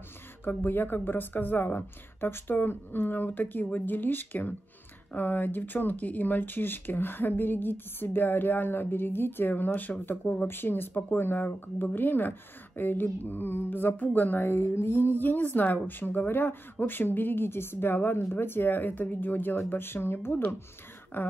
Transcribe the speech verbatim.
как бы я как бы рассказала. Так что вот такие вот делишки. Девчонки и мальчишки, берегите себя, реально берегите в наше вот такое вообще неспокойное как бы время, или запуганное, я не знаю, в общем говоря, в общем, берегите себя, ладно, давайте я это видео делать большим не буду.